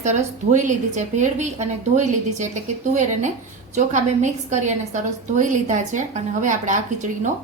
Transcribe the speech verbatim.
સરસ ધોઈ લીધી છે, ભેળવી અને ધોઈ લીધી છે, એટલે કે તુવેર અને ચોખા બે મિક્સ કરી અને સરસ ધોઈ લીધા છે. અને હવે આપણે આ ખીચડીનો